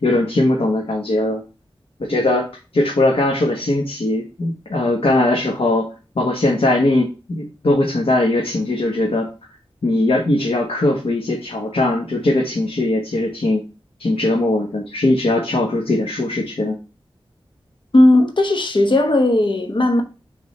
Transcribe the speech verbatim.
有种听不懂的感觉了。我觉得就除了刚刚说的新奇，呃，刚来的时候，包括现在，另都会存在的一个情绪，就觉得你要一直要克服一些挑战，就这个情绪也其实挺挺折磨我的，就是一直要跳出自己的舒适圈。嗯，但是时间会慢慢。